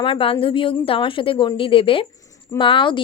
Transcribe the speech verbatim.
আমার বান্ধবীও কিন্তু আমার সাথে গণ্ডি দেবে, মাও